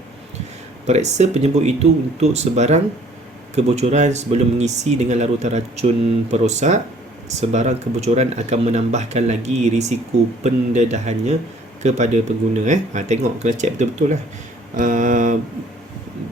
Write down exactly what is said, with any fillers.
Periksa penyembuh itu untuk sebarang kebocoran sebelum mengisi dengan larutan racun perosak. Sebarang kebocoran akan menambahkan lagi risiko pendedahannya kepada pengguna. Eh. Ha, tengok, kena check betul-betul lah. Uh,